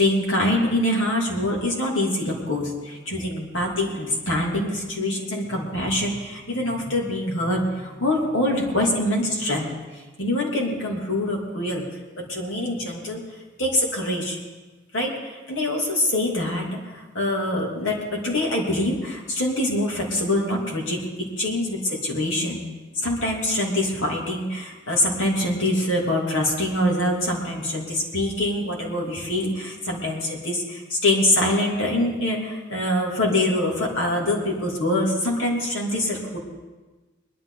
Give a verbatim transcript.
Staying kind in a harsh world is not easy, of course. Choosing empathy, understanding the situations, and compassion, even after being hurt, all, all requires immense strength. Anyone can become rude or cruel, but remaining gentle takes a courage, right? And I also say that uh, that uh, today I believe strength is more flexible, not rigid. It changes with situation. Sometimes strength is fighting, uh, sometimes strength is about trusting ourselves, sometimes strength is speaking whatever we feel, sometimes strength is staying silent in, uh, for their for other people's words, sometimes strength is